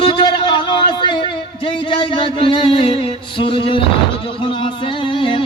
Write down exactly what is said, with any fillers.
সূর্যের আলো আসে যেই জায়গা দিয়ে সূর্যের আলো যখন আসে